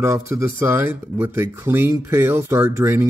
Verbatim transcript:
off to the side with a clean pail. Start draining